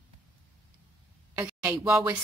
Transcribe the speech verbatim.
Okay, while we're